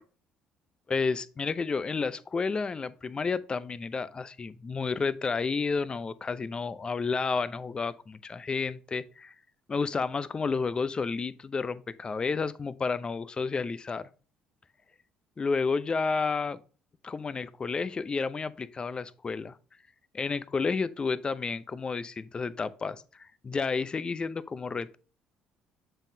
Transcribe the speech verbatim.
Pues mira que yo en la escuela, en la primaria, también era así, muy retraído, no, casi no hablaba, no jugaba con mucha gente. Me gustaba más como los juegos solitos de rompecabezas, como para no socializar. Luego ya como en el colegio, y era muy aplicado en la escuela. En el colegio tuve también como distintas etapas. Ya ahí seguí siendo como